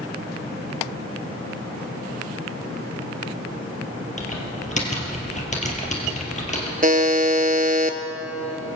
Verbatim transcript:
(no speech)